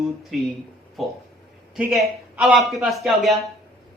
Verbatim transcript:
To three four. ठीक है, अब आपके पास क्या हो गया,